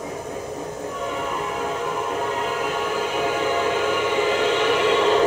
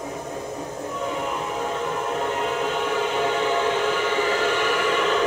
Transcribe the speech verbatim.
(no speech)